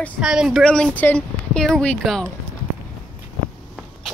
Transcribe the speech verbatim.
First time in Burlington, here we go.